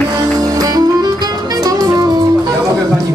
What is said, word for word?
Ja mogę pani